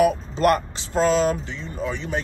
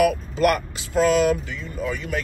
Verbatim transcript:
blocks from? Do you, are you making